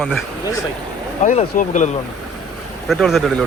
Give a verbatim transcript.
வந்து அதில் சோப்பு கலரில் ஒன்று பெட்ரோல் செட் அடியில்